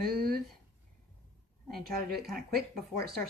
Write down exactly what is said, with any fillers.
smooth and try to do it kind of quick before it starts